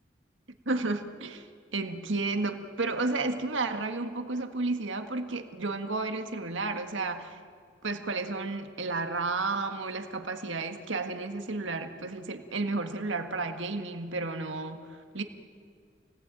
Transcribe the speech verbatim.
Entiendo, pero o sea, es que me da rabia un poco esa publicidad porque yo vengo a ver el celular, o sea, pues cuáles son la RAM o las capacidades que hacen ese celular, pues el, cel- el mejor celular para gaming, pero no